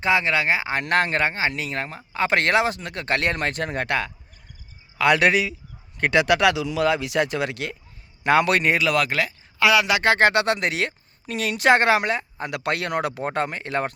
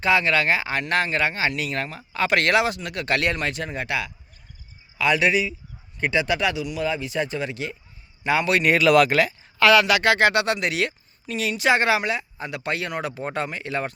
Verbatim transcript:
அக்காங்கிறாங்க, அண்ணாங்கிறாங்க, அண்ணிங்கிறாங்கம்மா. அப்புறம் இளவரசனுக்கு கல்யாணம் ஆயிடுச்சான்னு கேட்டால் ஆல்ரெடி கிட்டத்தட்ட அது உண்மை தான். விசாரித்த வரைக்கும் நான் போய் நேரில் பார்க்கல, அது அந்த அக்கா கேட்டால் தான் தெரியும். நீங்கள் இன்ஸ்டாகிராமில் அந்த பையனோட போட்டோமே இளவரசன்